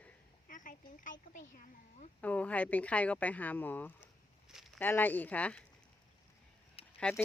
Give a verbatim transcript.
ถ้าใครเป็นไข้ก็ไปหาหมอโอ้ใครเป็นไข้ก็ไปหาหมอแล้วอะไรอีกคะ